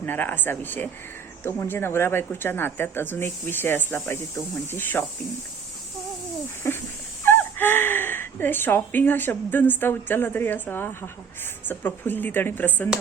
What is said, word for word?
येणारा असा विषय तो म्हणजे नवरा बायकोच्या नात्यात अजून एक विषय असला पाहिजे, तो म्हणजे शॉपिंग. शॉपिंग हा शब्द नुसता उच्चारला तरी असा हा हा असं प्रफुल्लित आणि प्रसन्न